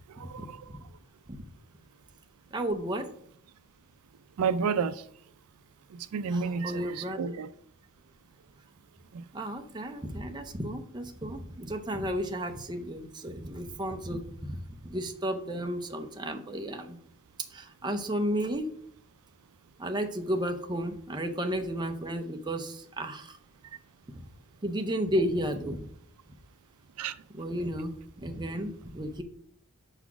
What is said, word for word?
That would what? My brothers. It's been a minute Or since we your spoke. brother? Oh, okay, okay, that's cool. That's cool. Sometimes I wish I had siblings, so it'd be fun to disturb them sometime. But yeah, as for me, I like to go back home and reconnect with my friends because ah, he didn't day here though. But you know, again, we keep